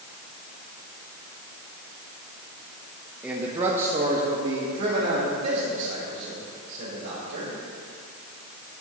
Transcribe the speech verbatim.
And the drugstores will be driven out of business, I presume, said the doctor.